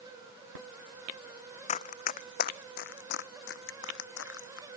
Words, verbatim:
(no speech)